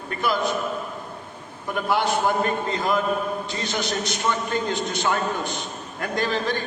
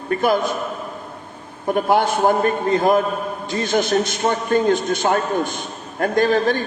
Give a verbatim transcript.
Because for the past one week we heard Jesus instructing his disciples, and they were very